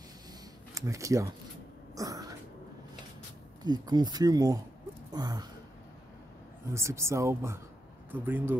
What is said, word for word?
Aqui, ó. E confirmou. Ah, esse Psalba. Tô abrindo